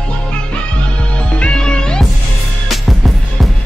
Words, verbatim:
(no speech)